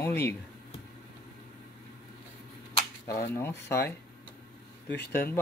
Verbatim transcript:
não liga, ela não sai do standby.